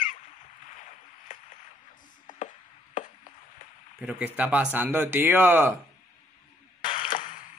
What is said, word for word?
¿Pero qué está pasando, tío?